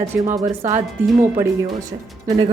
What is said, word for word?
રાજ્યમાં વરસાદ ધીમો પડી ગયો છે અને